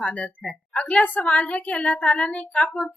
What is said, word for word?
हिफाजत है। अगला सवाल है कि अल्लाह ताला ने कब और